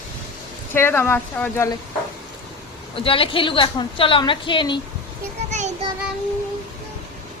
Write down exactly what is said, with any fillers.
ছেড়ে দাও মাছ আবার জলে, ও জলে খেলুক এখন। চলো আমরা খেয়ে নিই।